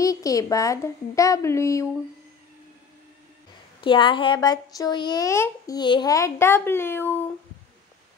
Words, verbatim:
We के बाद W. क्या है बच्चों ये? ये है डब्ल्यू।